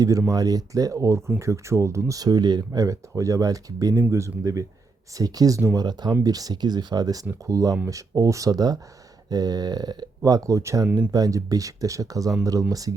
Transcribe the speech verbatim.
bir maliyetle Orkun Kökçü olduğunu söyleyelim. Evet, hoca belki benim gözümde bir sekiz numara, tam bir sekiz ifadesini kullanmış olsa da e, Vaclav Černi'nin bence Beşiktaş'a kazandırılması